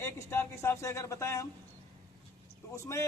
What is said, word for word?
एक स्टार के हिसाब से अगर बताएं हम तो उसमें